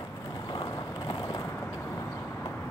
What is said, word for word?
(no speech)